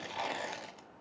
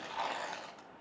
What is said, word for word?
(no speech)